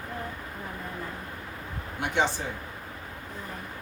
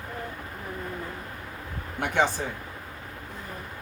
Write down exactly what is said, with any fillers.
নাকি আছে?